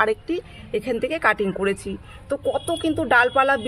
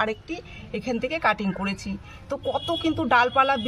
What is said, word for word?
আরেকটি এখান থেকে কাটিং করেছি। তো কত কিন্তু ডালপালা